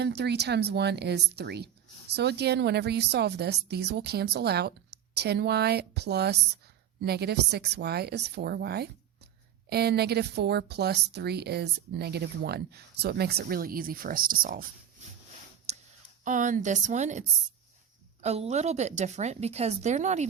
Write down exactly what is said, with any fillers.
And three times one is three. So again, whenever you solve this, these will cancel out. ten y plus negative six y is four y. And negative four plus three is negative one. So it makes it really easy for us to solve. On this one, it's a little bit different because they're not even